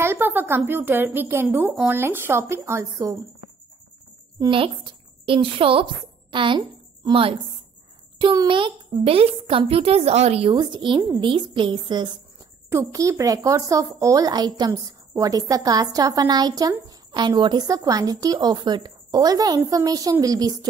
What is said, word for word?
help of a computer, we can do online shopping also. Next, in shops and malls. To make bills, computers are used in these places. To keep records of all items, what is the cost of an item and what is the quantity of it. All the information will be stored